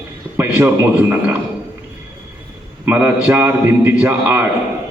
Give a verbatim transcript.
पैशावर मोजू नका. मला चार भिंतीच्या आड